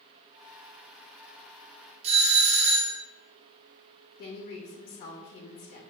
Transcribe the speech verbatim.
Then he Reeves himself came instead.